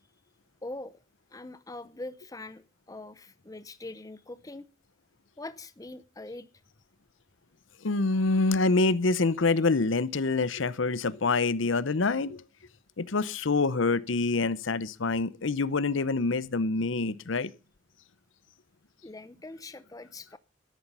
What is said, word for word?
Oh, I'm a big fan of vegetarian cooking. What's been it? Mm, I made this incredible lentil shepherd's pie the other night. It was so hearty and satisfying. You wouldn't even miss the meat, right? Lentil shepherd's pie.